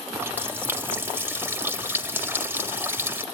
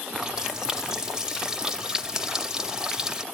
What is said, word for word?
(no speech)